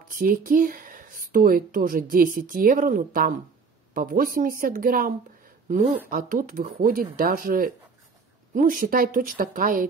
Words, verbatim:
аптеке. Стоит тоже десять евро, ну там по восемьдесят грамм. Ну, а тут выходит даже, ну, считай, точно такая